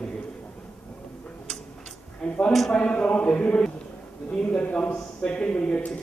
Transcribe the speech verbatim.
And fun and final round, everybody, the team that comes second will get six.